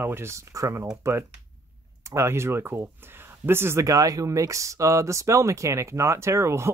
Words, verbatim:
uh, which is criminal, but uh, he's really cool. This is the guy who makes uh, the spell mechanic not terrible.